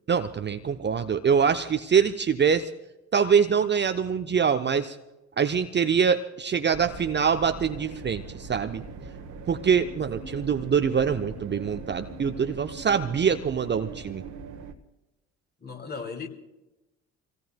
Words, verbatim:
Não, também concordo. Eu acho que se ele tivesse, talvez não ganhado o Mundial, mas a gente teria chegado à final batendo de frente, sabe? Porque, mano, o time do Dorival era muito bem montado e o Dorival sabia comandar um time. Não, não, ele